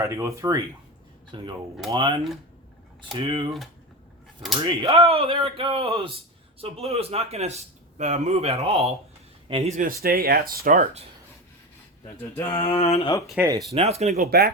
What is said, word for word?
Try to go three. So I'm going to go one, two, three. Oh, there it goes. So blue is not going to uh, move at all, and he's going to stay at start. Dun, dun, dun. Okay, so now it's going to go back